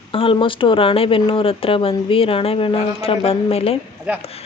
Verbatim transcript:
Almost Ranebennur ಹತ್ರ ಬಂದ್ವಿ. ರಾಣೆಬೆನ್ನೂರು ಹತ್ರ ಬಂದಮೇಲೆ